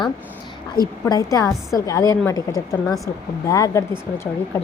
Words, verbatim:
ఇప్పుడైతే అస్సలు అదే అనమాట ఇక్కడ చెప్తున్నా. అసలు ఒక బ్యాగ్ కూడా తీసుకొని వచ్చాడు ఇక్కడ